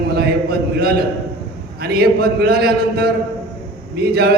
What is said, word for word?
मला हे पद मिळालं आणि हे पद मिळाल्यानंतर मी ज्या